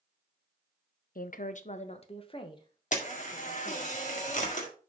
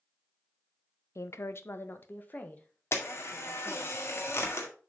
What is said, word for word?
He encouraged Mother not to be afraid, especially in summer.